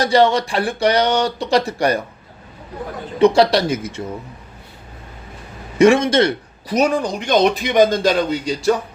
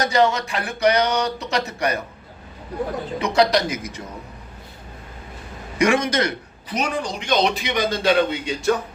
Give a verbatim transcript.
자하고 다를까요? 똑같을까요? 똑같다는 얘기죠. 여러분들 구원은 우리가 어떻게 받는다라고 얘기했죠?